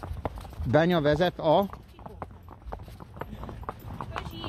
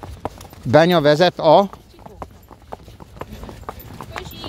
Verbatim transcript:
Benya vezet a...